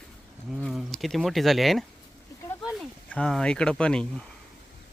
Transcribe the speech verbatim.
किती मोठी झाली आहे ना. इकडं पण आहे. हा इकडं पण आहे.